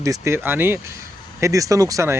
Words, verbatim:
दिसते आणि हे दिसतं नुकसान आहे.